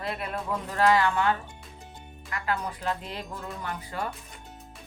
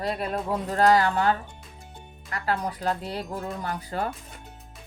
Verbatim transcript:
হয়ে গেল বন্ধুরা আমার কাটা মশলা দিয়ে গরুর মাংস।